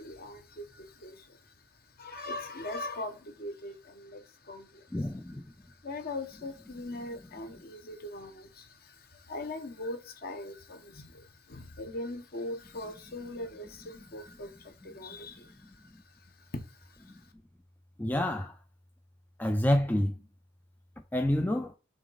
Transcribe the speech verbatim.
largely preparation. It's less complicated and less complex, but also cleaner and easy to manage. I like both styles honestly. Indian food for soul and Western food for practicality. Yeah, exactly. And you know,